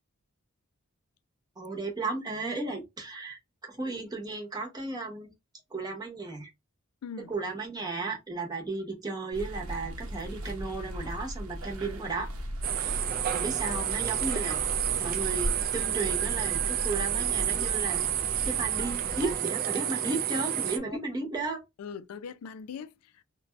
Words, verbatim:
Ồ, đẹp lắm. Ê, ý là Phú Yên tự nhiên có cái um, Cù Lao Mái Nhà. Cái Ừm. Cù Lao Mái Nhà á, là bà đi đi chơi á, là bà có thể đi cano ra ngoài đó xong bà camping ngoài đó. Mà biết sao không? Nó giống như là mọi người tuyên truyền đó là cái Cù Lao Mái Nhà nó như là cái Maldives vậy đó. Bà biết Maldives chưa? Tôi nghĩ là bà biết Maldives đó. Ừ, tôi biết Maldives.